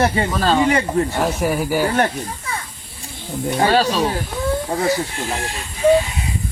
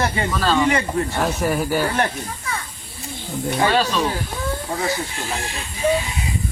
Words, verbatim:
আচ্ছা হেদে